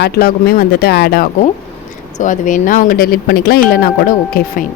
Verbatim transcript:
கேட்லாகுமே வந்துட்டு ஆட் ஆகும். ஸோ அது வேணால் அவங்க டெலிட் பண்ணிக்கலாம், இல்லைனா கூட ஓகே ஃபைன்.